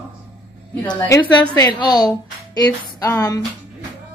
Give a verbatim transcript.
You know, like instead of saying, "Oh, it's um."